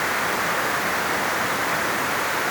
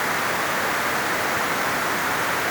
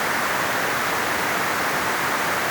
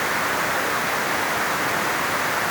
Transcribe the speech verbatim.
(no speech)